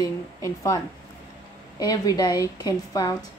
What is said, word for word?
and fun. Every day can count